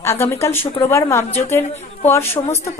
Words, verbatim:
আগামীকাল শুক্রবার মাপযোগের পর সমস্ত